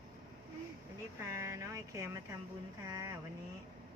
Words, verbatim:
วันนี้พาน้องไอแคมมาทำบุญค่ะวันนี้